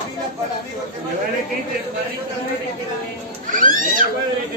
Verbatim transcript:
Me vale que